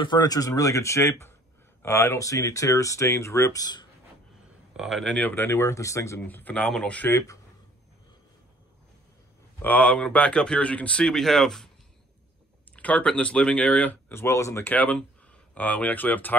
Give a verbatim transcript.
The furniture's in really good shape. Uh, I don't see any tears, stains, rips, uh, in any of it anywhere. This thing's in phenomenal shape. Uh, I'm going to back up here. As you can see, we have carpet in this living area as well as in the cabin. Uh, we actually have tile